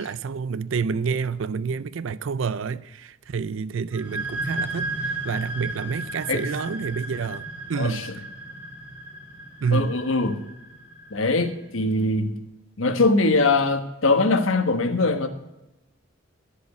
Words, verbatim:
lại xong rồi mình tìm mình nghe, hoặc là mình nghe mấy cái bài cover ấy, thì thì thì mình cũng khá là thích. Và đặc biệt là mấy cái ca sĩ Ex- lớn thì bây giờ Ờ, ừm, s- ừ ừm, ừ ừ đấy thì nói chung thì ờ, tớ vẫn là fan của mấy người mà